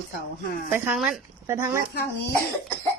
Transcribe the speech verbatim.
เสาหาไปทางนั้นไปทางนั้นทางนี้